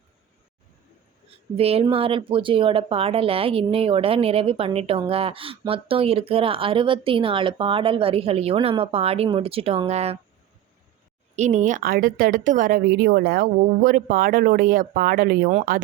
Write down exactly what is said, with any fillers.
வேல்மாறல் பூஜையோட பாடலை இன்னையோட நிறைவு பண்ணிட்டோங்க. மொத்தம் இருக்கிற அறுபத்தி நாலு பாடல் வரிகளையும் நம்ம பாடி முடிச்சிட்டோங்க. இனி அடுத்தடுத்து வர வீடியோவில் ஒவ்வொரு பாடலுடைய பாடலையும் அது